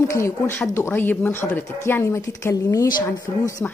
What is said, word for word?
ممكن يكون حد قريب من حضرتك، يعني ما تتكلميش عن فلوس مع